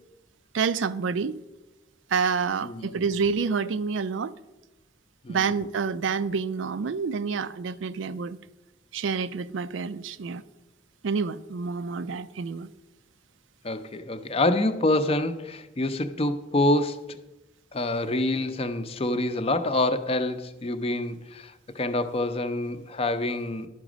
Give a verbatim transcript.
Tell somebody uh, if it is really hurting me a lot than, uh, than being normal, then yeah, definitely I would share it with my parents. Yeah. Anyone, mom or dad, anyone. Okay, okay. Are you person used to post uh, reels and stories a lot, or else you been a kind of person having